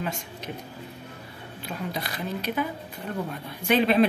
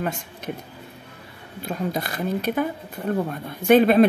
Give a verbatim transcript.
مثلا كده، تروحوا مدخنين كده في قلب بعضها زي اللي بيعمل